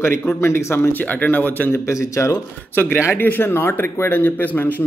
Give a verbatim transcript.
రిక్రూట్మెంట్కి సంబంధించి అటెండ్ అవ్వచ్చు అని చెప్పేసి ఇచ్చారు. సో గ్రాడ్యుయేషన్ నాట్ రిక్వైర్డ్ అని చెప్పేసి మెన్షన్